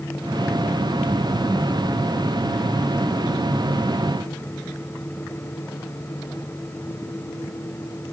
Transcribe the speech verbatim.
(no speech)